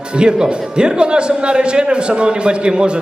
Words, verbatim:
Гірко. Гірко нашим нареченим, шановні батьки, може